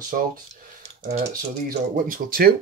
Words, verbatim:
salt. Uh, so these are Whitman School two.